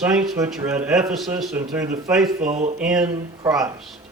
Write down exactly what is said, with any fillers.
saints which are at Ephesus, and to the faithful in Christ.